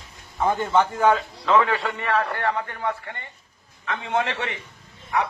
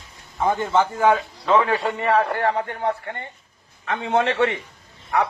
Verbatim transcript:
আমাদের বাতিদার নমিনেশন নিয়ে আসে আমাদের মাঝখানে। আমি মনে করি